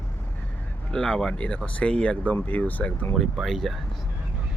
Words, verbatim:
লাভান, এই দেখো সেই একদম ভিউস একদম ওই পাই যায়।